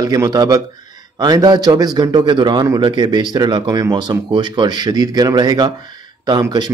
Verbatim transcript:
के मुताबिक आइंदा चौबीस घंटों के दौरान मुल्क के बेशतर इलाकों में मौसम खुश्क और शदीद गर्म रहेगा। ताहम कश्मीर